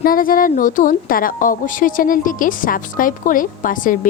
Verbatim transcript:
আপনারা যারা নতুন তারা অবশ্যই চ্যানেলটিকে সাবস্ক্রাইব করে পাশের